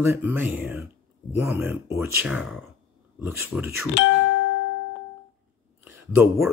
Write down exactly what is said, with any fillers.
man, woman, or child looks for the truth. The word